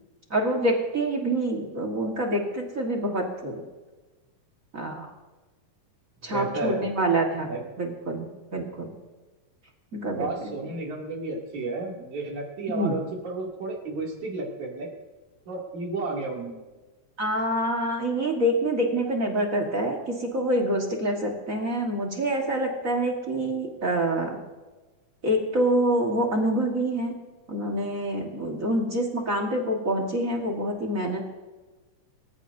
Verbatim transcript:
और वो व्यक्ति भी, उनका व्यक्तित्व भी बहुत आ, छाप छोड़ने वाला था। बिल्कुल बिल्कुल। सोनू निगम की भी अच्छी है, मुझे लगती है हमारा अच्छी, पर वो थोड़े इगोइस्टिक लगते थे, तो ईगो आ गया उनमें। आ, ये देखने देखने पे निर्भर करता है, किसी को वो इगोइस्टिक लग सकते हैं। मुझे ऐसा लगता है कि आ, एक तो वो अनुभवी हैं, उन्होंने जिस मकाम पे वो पहुंचे हैं वो बहुत ही मेहनत